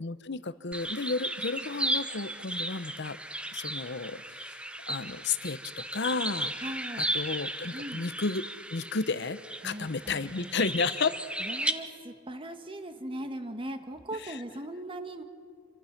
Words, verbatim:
もうとにかく、で、夜夜ご飯はこう、今度はまた、その、あの、ステーキとか、あと、とにかく肉肉で固めたいみたいな。ええ、素晴らしいですね、でもね、高校生でそんなに